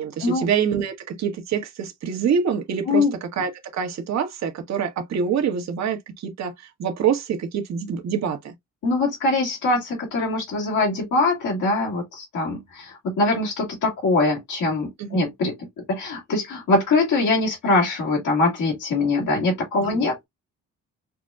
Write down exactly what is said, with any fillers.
То есть у Ну тебя именно это какие-то тексты с призывом или просто ну какая-то такая ситуация, которая априори вызывает какие-то вопросы и какие-то деб дебаты? ну вот скорее ситуация, которая может вызывать дебаты, да, вот там, вот, наверно, что-то такое, чем Мгм. нет, при п п то есть в открытую я не спрашиваю там: "Ответьте мне", да, нет, такого Да. нет.